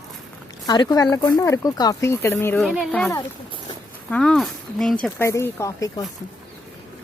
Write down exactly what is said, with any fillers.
అరకు వెళ్ళకుండా అరకు కాఫీ ఇక్కడ మీరు నేను చెప్పేది ఈ కాఫీ కోసం.